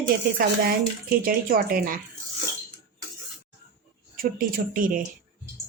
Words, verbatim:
જેથી સાબુદાણાની ખીચડી ચોટે ના, છુટ્ટી છુટ્ટી રહે।